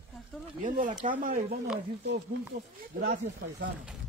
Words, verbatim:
Viendo la cámara y vamos a decir todos juntos, gracias paisanos.